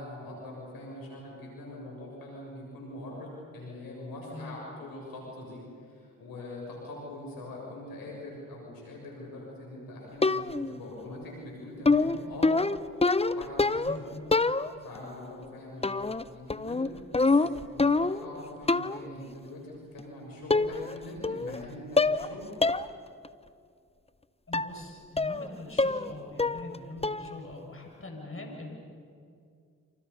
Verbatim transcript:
أقدر فاهم مشاعرك جدًا، الموضوع فعلًا بيكون مؤرق، اللي هي الموافقة على طول الخط دي، وتقبُّل سواء كنت قادر أو مش قادر، لدرجة إن أنت أحيانًا بتبقى أوتوماتيك بتقول تمام، آه، وبعد كده تسكت. فأنا برضه فاهم مشاعرك دي جدًا، بس الموضوع صعب شويتين، إن أنت دلوقتي بتتكلم عن الشغل تحديدًا، المهام بتاعة الشغل. بُص، المهام بتاعة الشغل آه، يعني باقي المهام بتاعة الشغل آه، وحتى المهام ال